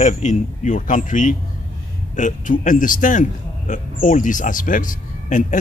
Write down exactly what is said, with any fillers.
have in your country uh, to understand uh, all these aspects and